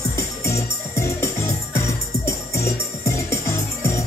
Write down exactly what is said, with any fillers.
(no speech)